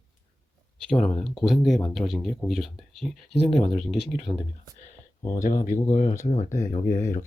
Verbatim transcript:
쉽게 말하면 고생대에 만들어진 게 고기조선대, 신생대에 만들어진 게 신기조선대입니다. 어, 제가 미국을 설명할 때 여기에 이렇게